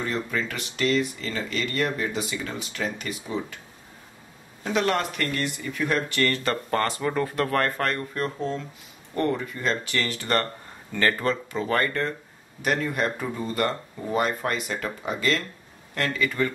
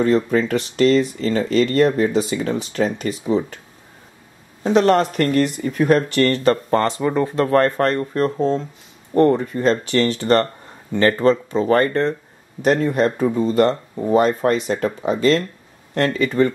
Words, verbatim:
your printer stays in an area where the signal strength is good. And the last thing is, if you have changed the password of the Wi-Fi of your home, or if you have changed the network provider, then you have to do the Wi-Fi setup again, and it will